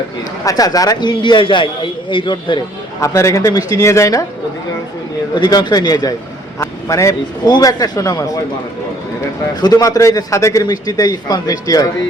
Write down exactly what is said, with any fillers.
আচ্ছা, যারা ইন্ডিয়ায় যায় এই রোড ধরে, আপনার এখান থেকে মিষ্টি নিয়ে যায় না? অধিকাংশই নিয়ে যায়। মানে খুব একটা সুনাম আছে, শুধুমাত্র এই যে সাদেকের মিষ্টিতেই স্পঞ্জ মিষ্টি হয়।